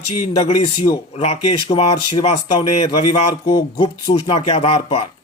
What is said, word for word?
Nagri CO Rakesh Kumar Srivastava ने रविवार को गुप्त सूचना के आधार पर